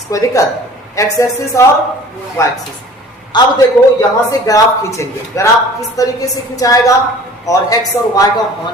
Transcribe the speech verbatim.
कोई दिक्कत, x axis और वाई एक्सिस। अब देखो यहां से ग्राफ खींचेंगे, ग्राफ किस तरीके से खिंचाएगा और एक्स और वाई का मान